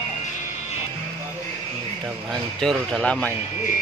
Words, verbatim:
Udah hancur, udah lama ini.